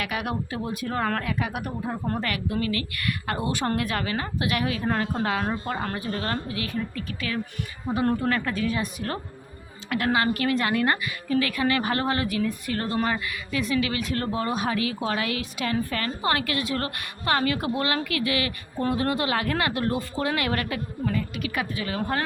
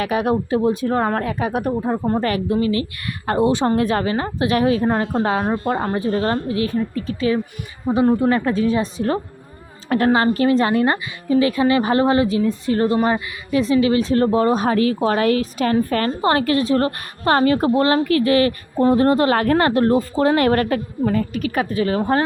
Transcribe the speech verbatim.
একা একা উঠতে বলছিল, আর আমার একা একা তো ওঠার ক্ষমতা একদমই নেই, আর ও সঙ্গে যাবে না। তো যাই হোক এখানে অনেকক্ষণ দাঁড়ানোর পর আমরা চলে গেলাম। যে এখানে টিকিটের মতো নতুন একটা জিনিস আসছিলো, এটার নাম কি আমি জানি না, কিন্তু এখানে ভালো ভালো জিনিস ছিল। তোমার ড্রেসিং টেবিল ছিল, বড় হাঁড়ি কড়াই স্ট্যান্ড ফ্যান, তো অনেক কিছু ছিল। তো আমি ওকে বললাম কি যে কোনোদিনও তো লাগে না, তো লোভ করে না এবার একটা মানে টিকিট কাটতে চলে গেলাম।